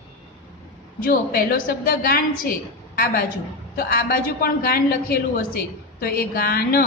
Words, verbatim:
જો પહેલો શબ્દ ગાન છે આ બાજુ, તો આ બાજુ પણ ગાન લખેલું હશે, તો એ ગાન